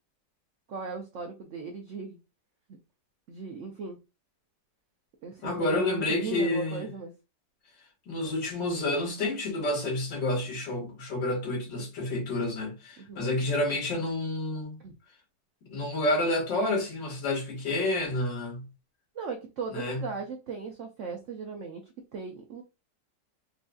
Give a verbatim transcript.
qual é o histórico dele de, de enfim, se ele Agora eu tem lembrei crime, alguma que coisa, mas... nos últimos anos tem tido bastante esse negócio de show, show gratuito das prefeituras, né? Mas é Uhum. que geralmente é num, num lugar aleatório, assim, numa cidade pequena, Não, é que toda né? cidade tem a sua festa, geralmente, que tem